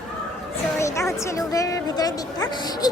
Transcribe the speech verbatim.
So এটা হচ্ছে লুভরের ভিতরের দিকটা।